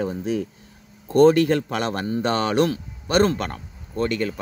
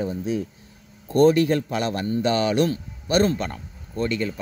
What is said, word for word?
வந்து கோடிகள் பல வந்தாலும் வரும் பணம், கோடிகள்